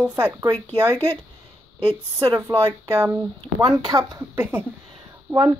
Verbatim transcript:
full-fat Greek yogurt. It's sort of like um, one cup, one